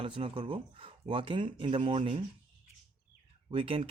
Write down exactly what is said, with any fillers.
আলোচনা করব। Walking in the morning weekend